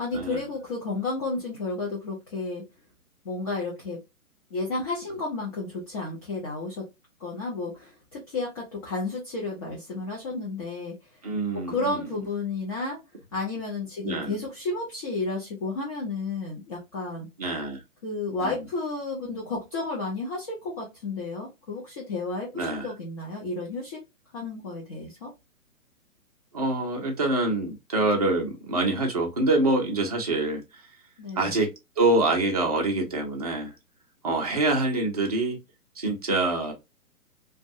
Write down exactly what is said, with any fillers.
아니 네. 그리고 그 건강검진 결과도 그렇게 뭔가 이렇게 예상하신 것만큼 좋지 않게 나오셨거나 뭐 특히 아까 또 간 수치를 말씀을 하셨는데 뭐 음 그런 음. 부분이나 아니면은 지금 네. 계속 쉼 없이 일하시고 하면은 약간 네. 그 음. 와이프분도 걱정을 많이 하실 것 같은데요. 그 혹시 대화해 보신 네. 적 있나요? 이런 휴식하는 거에 대해서? 어 일단은 대화를 많이 하죠. 근데 뭐 이제 사실 네. 아직도 아기가 어리기 때문에 어 해야 할 일들이 진짜